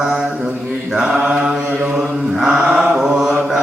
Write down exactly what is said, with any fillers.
นุกิจามิรุณหาโพ